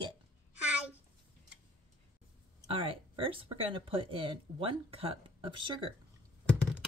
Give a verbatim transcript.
Get. Hi. All right, first we're going to put in one cup of sugar.